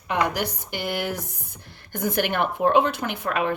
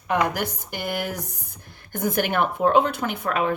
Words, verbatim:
Uh, this is has been sitting out for over twenty-four hours.